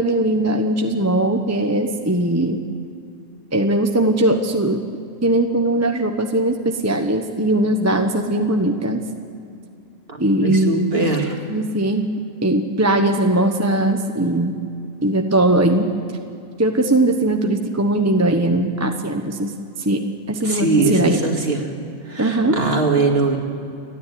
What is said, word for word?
muy linda, hay muchos monjes y eh, me gusta mucho su, tienen como unas ropas bien especiales y unas danzas bien bonitas. Ay, Y, súper. y sí, y playas hermosas y, y de todo. Y creo que es un destino turístico muy lindo ahí en Asia. Entonces, sí, a ese lugar Sí, quisiera eso es ir. Asia. Ajá. Ah, bueno.